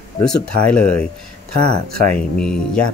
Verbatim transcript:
หรือสุดท้ายเลยถ้าใครมีญาติ